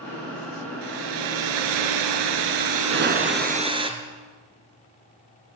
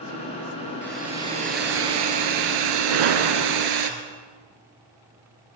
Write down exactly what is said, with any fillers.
(no speech)